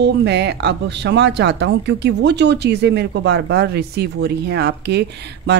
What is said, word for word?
तो मैं अब क्षमा चाहता हूँ, क्योंकि वो जो चीज़ें मेरे को बार बार रिसीव हो रही हैं आपके बार